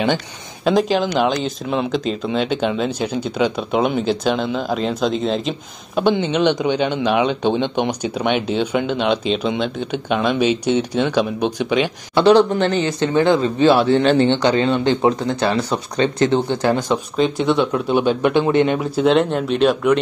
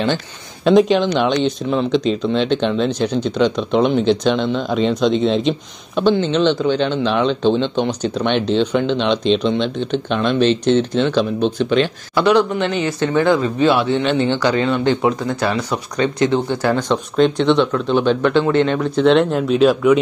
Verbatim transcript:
ആണ്. എന്തൊക്കെയാണ് നാളെ ഈ സിനിമ നമുക്ക് തിയേറ്ററിനായിട്ട് കണ്ടതിന് ശേഷം ചിത്രം എത്രത്തോളം മികച്ചാണെന്ന് അറിയാൻ സാധിക്കുന്നതായിരിക്കും. അപ്പം നിങ്ങൾ എത്ര പേരാണ് നാളെ ടൊവിനോ തോമസ് ചിത്രമായ ഡിയർ ഫ്രണ്ട് നാളെ തിയേറ്ററിൽ നിന്നായിട്ട് കാണാൻ വെയിറ്റ് ചെയ്തിരിക്കുന്നത് കമന്റ് ബോക്സിൽ പറയാം. അതോടൊപ്പം തന്നെ ഈ സിനിമയുടെ റിവ്യൂ ആദ്യം തന്നെ നിങ്ങൾക്ക് അറിയണമെന്നുണ്ട് ഇപ്പോൾ തന്നെ ചാനൽ സബ്സ്ക്രൈബ് ചെയ്ത് വെക്കുക. ചാനൽ സബ്സ്ക്രൈബ് ചെയ്ത് തൊട്ടടുത്തുള്ള ബെൽ ബട്ടൺ കൂടി എനേബിൾ ചെയ്താലേ ഞാൻ വീഡിയോ അപ്ലോഡ്